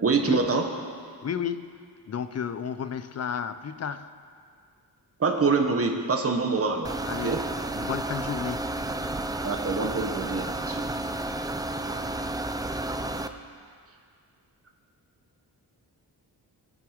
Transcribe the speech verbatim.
Oui, tu m'entends? Oui, oui. Donc, euh, on remet cela plus tard. Pas de problème, oui. Passe un bon moment. Allez, bonne fin de journée. D'accord, bonne journée.